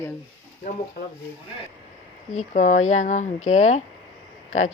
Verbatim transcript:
Yang ngamuk halap sih. Iko yang ngahke